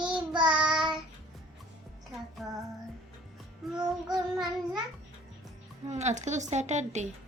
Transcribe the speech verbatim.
이발 তারপর মুগর রান্না। আজকে তো স্যাটারডে।